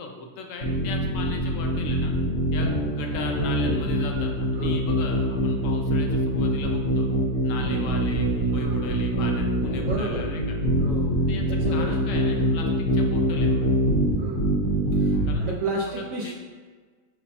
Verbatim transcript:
होतं काय, त्याच पाण्याच्या बॉटल आहे ना, या गटार, नाल्यांमध्ये जातात आणि बघा आपण पावसाळ्याच्या सुरुवातीला बघतो, नाले वाहले, मुंबई बुडाली, पाण्यात पुणे बुडालं, बरोबर. नाही का? हो. तर याचं कारण काय आहे? प्लास्टिकच्या बॉटल आहेत. कारण ते प्लास्टिक प्लास्टिक पिश